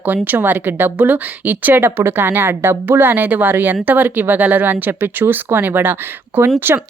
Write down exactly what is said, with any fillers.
కొంచెం వారికి డబ్బులు ఇచ్చేటప్పుడు కానీ ఆ డబ్బులు అనేది వారు ఎంతవరకు ఇవ్వగలరు అని చెప్పి చూసుకొని ఇవ్వడం, కొంచెం